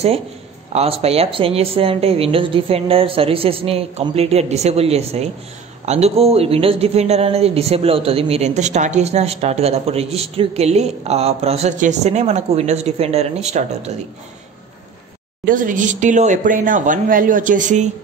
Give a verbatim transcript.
ఆ spy apps ఏం చేస్తాయంటే విండోస్ డిఫెండర్ సర్వీసెస్ని కంప్లీట్గా డిసేబుల్ చేస్తాయి. అందుకు విండోస్ డిఫెండర్ అనేది డిసేబుల్ అవుతుంది. మీరు ఎంత స్టార్ట్ చేసినా స్టార్ట్ కాదు. అప్పుడు రిజిస్ట్రీకి వెళ్ళి ఆ ప్రాసెస్ చేస్తేనే మనకు విండోస్ డిఫెండర్ అని స్టార్ట్ అవుతుంది. విండోస్ రిజిస్ట్రీలో ఎప్పుడైనా వన్ వాల్యూ వచ్చేసి